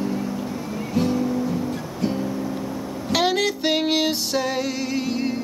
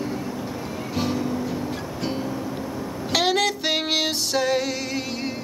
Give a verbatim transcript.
Anything you say